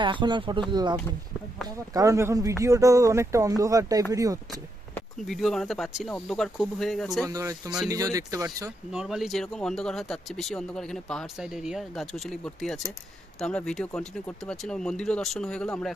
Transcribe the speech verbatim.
এখন আর ফটো তুলে লাভ নেই, কারণ এখন ভিডিওটা অনেকটা অন্ধকার টাইপেরই হচ্ছে। এখন ভিডিও বানাতে পারছি না, অন্ধকার খুব হয়ে গেছে। তোমরা নিজেও দেখতে পাচ্ছ, নরমালি যেরকম অন্ধকার হয় তার চেয়ে বেশি অন্ধকার এখানে। পাহাড় সাইড এরিয়া, গাছগাছালি ভর্তি আছে, তো আমরা ভিডিও কন্টিনিউ করতে পারছি না। ওই মন্দিরও দর্শন হয়ে গেল, আমরা